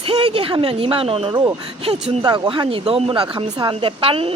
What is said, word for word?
세 개 하면 이만 원으로 해준다고 하니 너무나 감사한데 빨리